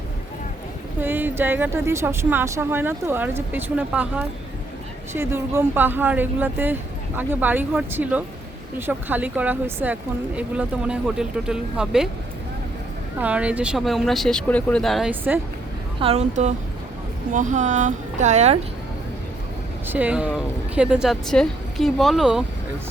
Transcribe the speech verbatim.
তো এই জায়গাটা দিয়ে সবসময় আসা হয় না তো। আর যে পেছনে পাহাড়, সেই দুর্গম পাহাড়, এগুলাতে আগে বাড়িঘর ছিল, সব খালি করা হয়েছে এখন। এগুলো তো মনে হয় হোটেল টোটেল হবে। আর এই যে সবাই ওমরা শেষ করে করে দাঁড়াইছে। হারুন তো মহা টায়ার্ড, সে খেতে যাচ্ছে। কি বলো? It's